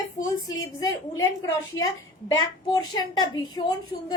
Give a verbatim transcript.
ফুল sleeves এর woollen ক্রশিয়া, back পোর্শনটা ভীষণ সুন্দর